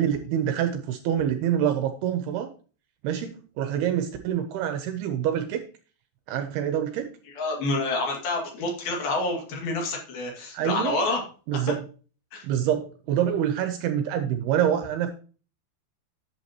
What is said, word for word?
الاثنين دخلت في وسطهم الاثنين ولخبطتهم في بعض ماشي، ورحت جاي مستلم الكرة على صدري والدبل كيك. عارف يعني ايه دبل كيك؟ عملتها بتنط كده في الهواء وبترمي نفسك ل... أيوة. على ورا بالظبط بالظبط. ودبل والحارس كان متقدم وانا وانا